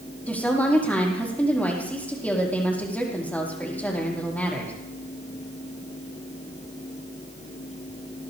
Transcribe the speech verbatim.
After so long a time, husband and wife cease to feel that they must exert themselves for each other in little matters.